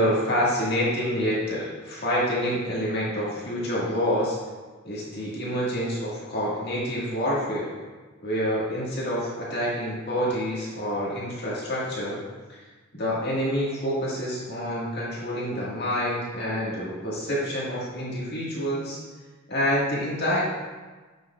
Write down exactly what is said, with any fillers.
The fascinating yet uh, frightening element of future wars is the emergence of cognitive warfare, where instead of attacking bodies or infrastructure, the enemy focuses on controlling the mind and uh, perception of individuals and the entire